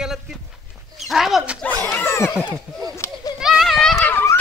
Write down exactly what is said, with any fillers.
केलात की